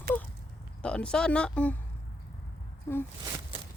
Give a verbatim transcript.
Taan sana. Mm. Mm.